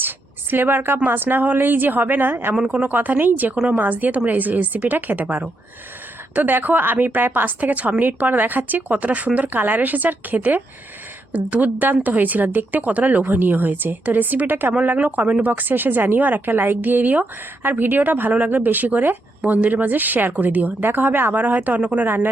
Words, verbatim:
স্লেভার cup মাছ না হলেই যে হবে না এমন কোনো কথা নেই, যে কোনো মাছ দিয়ে তোমরা এই রেসিপিটা খেতে পারো। তো দেখো আমি প্রায় পাঁচ থেকে ছ মিনিট পর দেখাচ্ছি কতটা সুন্দর কালার এসেছে, আর খেতে দুর্দান্ত হয়েছিল, দেখতে কতটা লোভনীয় হয়েছে। তো রেসিপিটা কেমন লাগলো কমেন্ট বক্সে এসে জানিও, আর একটা লাইক দিয়ে দিও, আর ভিডিওটা ভালো লাগলে বেশি করে বন্ধুদের মাঝে শেয়ার করে দিও। দেখা হবে আবারও হয়তো অন্য কোনো রান্না